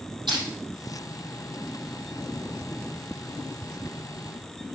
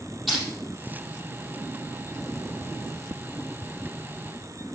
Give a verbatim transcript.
(no speech)